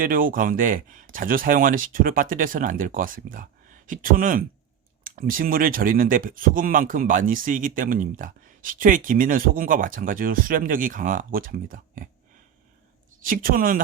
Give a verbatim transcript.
식재료 가운데 자주 사용하는 식초를 빠뜨려서는 안 될 것 같습니다. 식초는 음식물을 절이는데 소금만큼 많이 쓰이기 때문입니다. 식초의 기미는 소금과 마찬가지로 수렴력이 강하고 찹니다. 예. 식초는